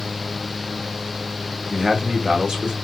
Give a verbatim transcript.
You had to be battles with